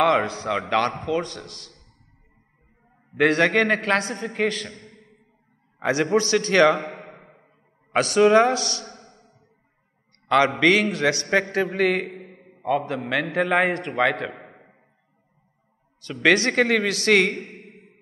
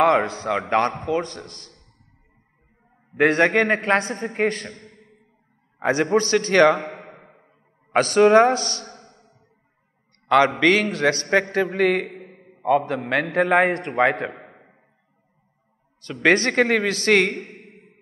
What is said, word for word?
powers or dark forces. There is again a classification. As he puts it here, asuras are beings respectively of the mentalized vital. So basically we see